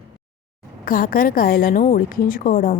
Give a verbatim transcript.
కాకరకాయలను ఉడికించుకోవడం